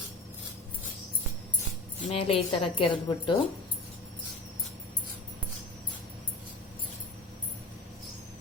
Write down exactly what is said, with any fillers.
ಮೇಲೆ ಈ ತರ ಕೆರೆದ್ಬಿಟ್ಟು